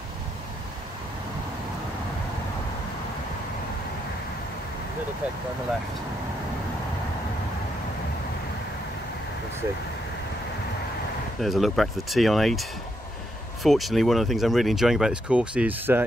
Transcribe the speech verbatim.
Little pecker on the left. Let's see. There's a look back to the tee on eight. Fortunately, one of the things I'm really enjoying about this course is uh,